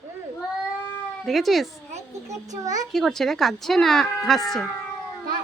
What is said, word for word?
দেখেছিস কি করছে রে? কাঁদছে না হাসছে?